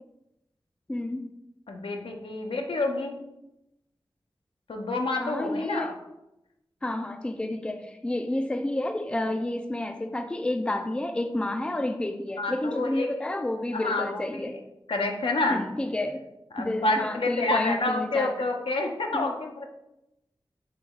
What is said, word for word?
हम्म। और बेटी की बेटी होगी, तो दो माँ तो हाँ हो गई ना। ये, हाँ हाँ ठीक है ठीक है, ये ये सही है। अ, ये इसमें ऐसे था कि एक दादी है, एक माँ है और एक बेटी है, हाँ लेकिन तो जो वो तुमने एक, बताया वो भी हाँ बिल्कुल वो भी सही है। करेक्ट है ना। हम्म ठीक है। अब दिस, पार्टी हाँ के तो लिए ये तैयार पॉइंट रहना। तुम्हें ओके ओके चार। Okay okay.